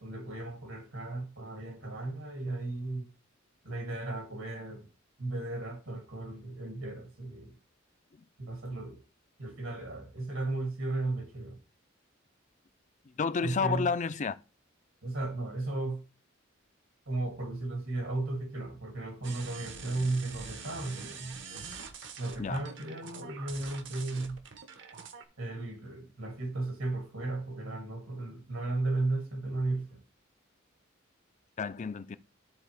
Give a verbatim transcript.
donde podíamos poner carpa y encabaña, y ahí la idea era comer, beber harto alcohol en Jersey y pasarlo. Y al final era, ese era como el cierre del mechero. Todo autorizado por la Porque, universidad. o sea, no, eso, como por decirlo así, autogestionado, porque en el fondo la universidad lo único que nos dejaba meter. Nos dejaba Ya. meter y obviamente el, la fiesta se hacía por fuera, porque eran, no, no eran dependencias de la universidad. Ya entiendo, entiendo.